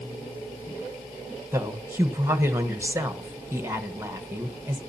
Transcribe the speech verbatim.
Though you brought it on yourself, he added, laughing, as